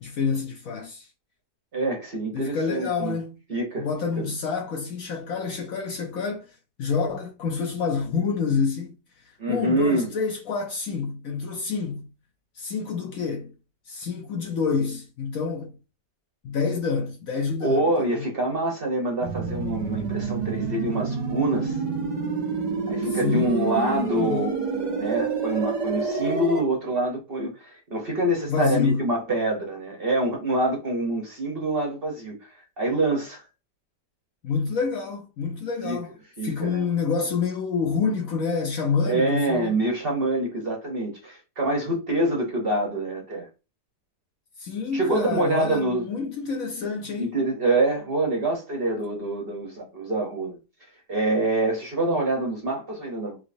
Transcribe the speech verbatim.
Diferença de face. É, que seria E fica interessante, legal, hein? né? Fica, Bota num fica. saco assim, chacoalha, chacoalha, chacoalha, joga como se fossem umas runas assim. Um, dois, Uhum. três, quatro, cinco. Entrou cinco. Cinco do quê? Cinco de dois. Então, dez danos. Dez de dano, Pô, ia entendeu? ficar massa, né? Mandar fazer uma, uma impressão três D de umas runas. Aí fica de um Sim. lado, né? Põe, uma, põe um símbolo, do outro lado põe. Não fica necessariamente Vazio. uma pedra, né? É um, um lado com um símbolo, um lado vazio. Aí lança. Muito legal, muito Fica, legal. Fica fica, um né? negócio meio rúnico, né? Xamânico, É, assim. meio xamânico, exatamente. Fica mais ruteza do que o dado, né? Até. Sim, Chegou a dar uma cara. olhada Olha, no. muito interessante, hein? inter- É, oh, legal essa ideia do, do, do usar, usar a runa. É, você chegou a dar uma olhada nos mapas ou ainda não?